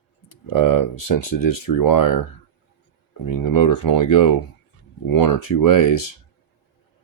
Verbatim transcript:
uh, since it is three wire. I mean, the motor can only go one or two ways.